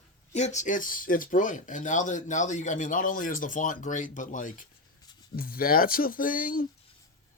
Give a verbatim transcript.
It's it's it's brilliant. And now that now that you, I mean, not only is the font great, but like that's a thing.